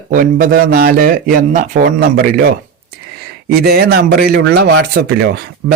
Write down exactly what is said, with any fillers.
ഒൻപത് നാല് എന്ന ഫോൺ നമ്പറിലോ ഇതേ നമ്പറിലുള്ള വാട്സപ്പിലോ